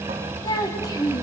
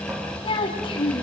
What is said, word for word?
Yeah,